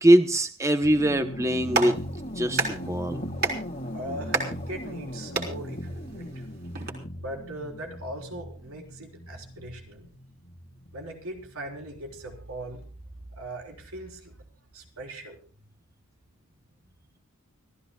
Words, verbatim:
Kids everywhere playing with just a ball. Uh, cricket needs more equipment, but uh, that also makes it aspirational. When a kid finally gets a ball, uh, it feels special.